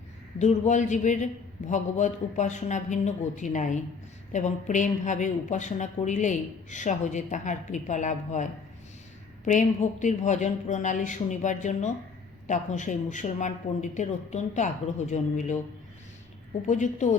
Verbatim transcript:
দুর্বল জীবের ভগবত উপাসনা ভিন্ন গতি নাই, এবং প্রেম ভাবে উপাসনা করিলেই সহজে তাহার কৃপা লাভ হয়। প্রেম ভক্তির ভজন প্রণালী শুনিবার জন্য তখন সেই মুসলমান পণ্ডিতের অত্যন্ত আগ্রহ জন্মিল। উপযুক্ত